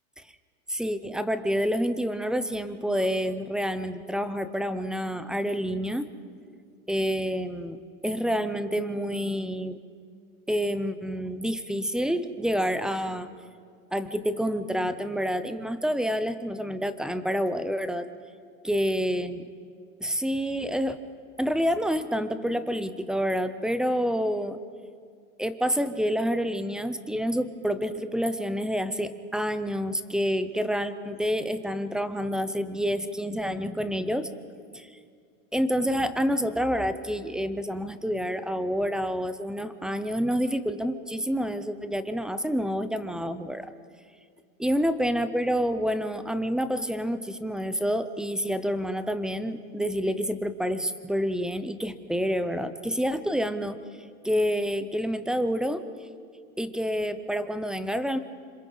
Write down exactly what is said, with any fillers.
Sí, a partir de los veintiuno recién podés realmente trabajar para una aerolínea. Eh, es realmente muy em, difícil llegar a, a que te contraten, ¿verdad? Y más todavía lastimosamente acá en Paraguay, ¿verdad? Que sí, eh, en realidad no es tanto por la política, ¿verdad? Pero eh, pasa que las aerolíneas tienen sus propias tripulaciones de hace años, que, que realmente están trabajando hace diez quince años con ellos. Entonces a, a nosotras, ¿verdad? Que empezamos a estudiar ahora o hace unos años, nos dificulta muchísimo eso, ya que nos hacen nuevos llamados, ¿verdad? Y es una pena, pero bueno, a mí me apasiona muchísimo eso y si a tu hermana también, decirle que se prepare súper bien y que espere, ¿verdad? Que siga estudiando, que, que le meta duro y que para cuando venga realmente